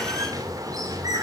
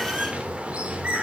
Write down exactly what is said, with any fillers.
(no speech)